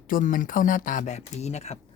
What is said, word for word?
จนมันเข้าหน้าตาแบบนี้นะครับ